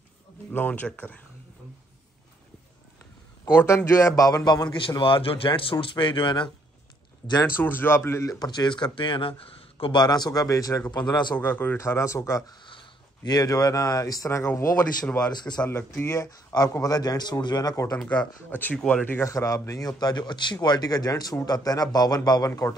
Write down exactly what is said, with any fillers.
Lawn check करें, cotton जो है बावन बावन की शलवार, जो जेंट सूट्स पे जो है ना, जेंट सूट्स जो आप परचेज करते हैं ना, कोई बारह सौ का बेच रहा है, कोई पंद्रह सौ का, कोई अठारह सौ का, ये जो है ना इस तरह का वो वाली शलवार इसके साथ लगती है। आपको पता है जेंट सूट जो है ना कॉटन का अच्छी क्वालिटी का ख़राब नहीं होता। जो अच्छी क्वालिटी का जेंट सूट आता है ना बावन बावन कॉटन